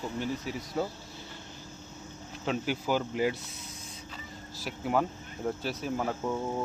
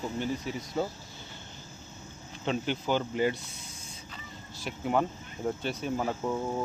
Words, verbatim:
Mini సిరీస్లో twenty four blades Shaktimaan. ఇది వచ్చేసి మనకు